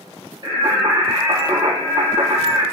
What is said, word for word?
(no speech)